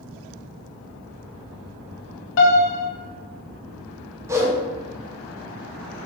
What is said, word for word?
(no speech)